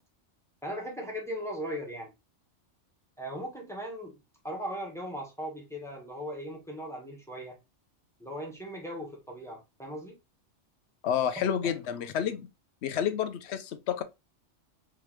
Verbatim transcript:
فانا بحب الحاجات دي من وانا صغير يعني. آه وممكن كمان اروح اغير جو مع اصحابي كده، اللي هو ايه، ممكن نقعد على النيل شويه، اللي هو نشم جو في الطبيعه، فاهم قصدي؟ اه حلو جدا، بيخليك بيخليك برضو تحس بطاقة